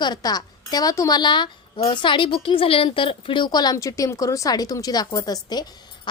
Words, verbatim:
करता तेव्हा तुम्हाला साडी बुकिंग झाल्यानंतर व्हिडिओ कॉल आमची टीम करून साडी तुमची दाखवत असते.